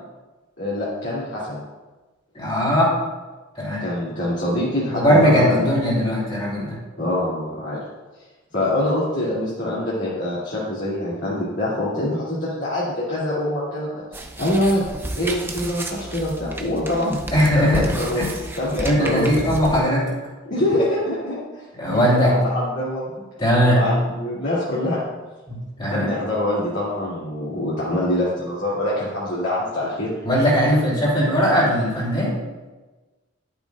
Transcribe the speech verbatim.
آه، لا كان حسن. اه. تمام. كان كان صديقي لحد ما مبرمج قد اتخرجت. الدنيا دلوقتي الراجل ده. اه عارف. فانا قلت مستر امجد هيبقى شاب زيي هيفهم لي بتاع، فقلت له حضرتك ده ده عادي ده كذا وهو الكلام ده. ايوه ايه كده ما ينفعش كده وبتاع هو طبعا. انت تديك ام حضرتك. والدك. تمام. الناس كلها كان تمام. يحضر والدي طبعا، واتعمل لي لفت نظر، ولكن الحمد لله عدت على خير. والدك عارف شاف الورقة الفنية؟